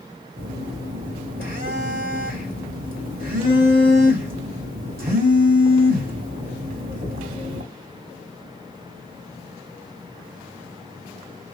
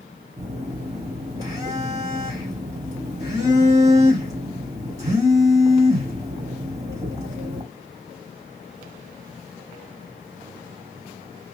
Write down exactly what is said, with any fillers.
(no speech)